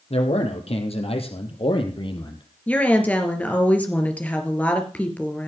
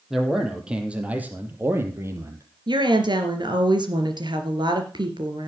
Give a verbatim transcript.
There were no kings in Iceland or in Greenland. Your Aunt Ellen always wanted to have a lot of people around.